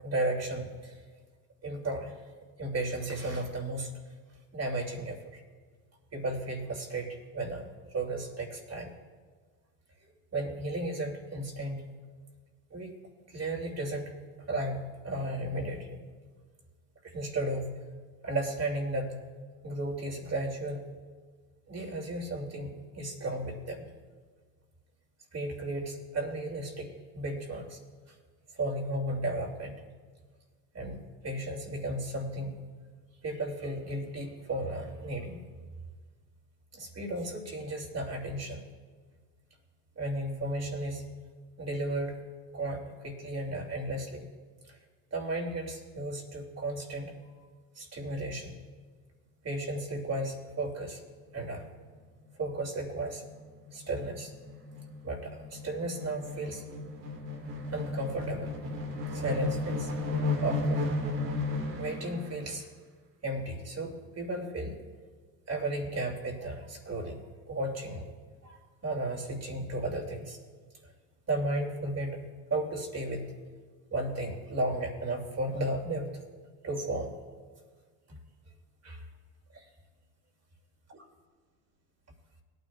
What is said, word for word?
direction. Imp- impatience is one of the most damaging ever. People feel frustrated when a progress takes time. When healing isn't instant, we clearly doesn't arrive uh, immediately. Instead of understanding that growth is gradual, they assume something is wrong with them. Speed creates unrealistic benchmarks for human development, and patience becomes something people feel guilty for uh, needing. Speed also changes the attention. When information is delivered qua- quickly and uh, endlessly, the mind gets used to constant stimulation. Patience requires focus, and uh, focus requires stillness. But uh, stillness now feels uncomfortable. Silence feels awkward. Waiting feels empty. So people fill every gap with uh, scrolling, watching, or uh, switching to other things. The mind forget how to stay with one thing long enough for the depth to form.